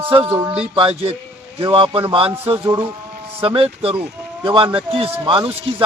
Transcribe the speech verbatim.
माणसं जोडली पाहिजेत. जेव्हा आपण माणसं जोडू, समेट करू, तेव्हा नक्कीच माणुसकी